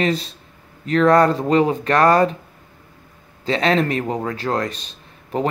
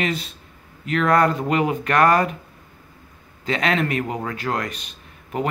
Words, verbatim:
is you're out of the will of God, the enemy will rejoice.